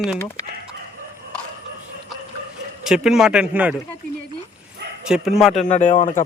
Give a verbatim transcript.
నిన్ను చెప్పిన మాట వింటున్నాడు చెప్పిన మాట విన్నాడు ఏమనక